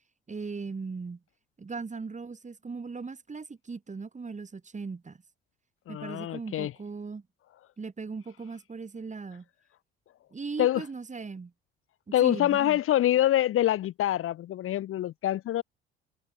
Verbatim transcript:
em, Guns N' Roses, como lo más clasiquito, ¿no? Como de los ochentas. Me parece Ah, como un ok. poco, le pego un poco más por ese lado. ¿Te, Y gu- pues no sé, ¿te sí, gusta más dime. el sonido de, de la guitarra? Porque, por ejemplo, los Guns N' Roses